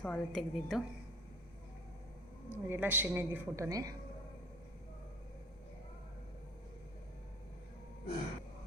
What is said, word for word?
So ಅಲ್ಲಿ ತೆಗೆದಿದ್ದು ಇದೆಲ್ಲ ಶ್ರೀನಿಧಿ ಫೋಟೋನೇ.